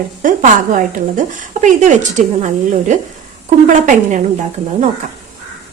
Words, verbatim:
എടുത്ത് പാകമായിട്ടുള്ളത്. അപ്പൊ ഇത് വെച്ചിട്ട് ഇന്ന് നല്ലൊരു കുമ്പളപ്പം എങ്ങനെയാണ് ഉണ്ടാക്കുന്നത് നോക്കാം.